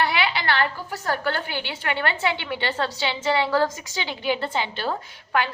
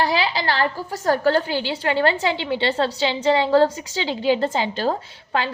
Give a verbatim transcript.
है an arc of a circle of radius twenty-one centimeters subtends an angle of sixty degree at the center. Find